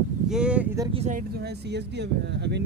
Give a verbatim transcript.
ये इधर की साइड जो है सी एस डी एवेन्यू